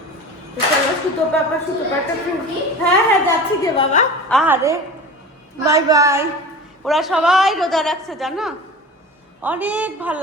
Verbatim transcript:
চলো সুতো পাপা সুতো পাটা হ্যাঁ হ্যাঁ যাচ্ছি যে বাবা আরে বাই বাই ওরা সবাই রোজা রাখছে জানো অনেক ভালো